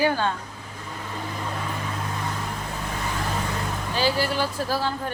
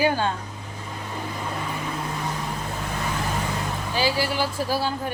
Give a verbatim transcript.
এই যেগুলো হচ্ছে দোকান করে